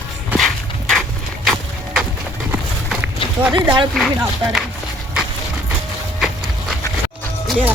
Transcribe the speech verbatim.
તો દાળ પીવીને આવતા રહે.